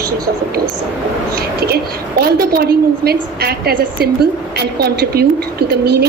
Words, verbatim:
of a person. Okay? All the body movements act as a symbol and contribute to the meaning